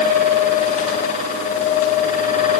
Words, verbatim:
(no speech)